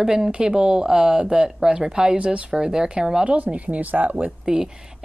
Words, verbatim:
ribbon cable uh, that Raspberry Pi uses for their camera modules, and you can use that with the